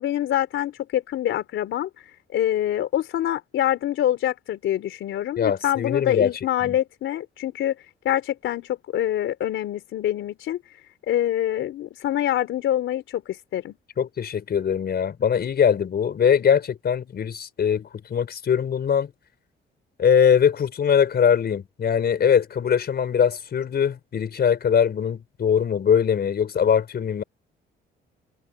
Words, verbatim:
benim zaten çok yakın bir akrabam. Eee, o sana yardımcı olacaktır diye düşünüyorum. Ya, Lütfen bunu da sevinirim ihmal gerçekten. etme. Çünkü gerçekten çok, eee, önemlisin benim için. Eee, sana yardımcı olmayı çok isterim. Çok teşekkür ederim ya. Bana iyi geldi bu ve gerçekten Gülis, eee, kurtulmak istiyorum bundan, eee, ve kurtulmaya da kararlıyım. Yani evet, kabul aşamam biraz sürdü. bir iki ay kadar bunun doğru mu, böyle mi yoksa abartıyor muyum